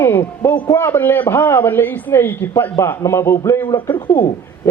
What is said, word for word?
bau kuah beli bah beli isnai kipat ba nama bau beli ulah kerku